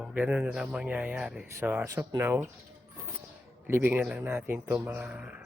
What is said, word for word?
Ganun na lang mangyayari. So as of now, libing na lang natin itong mga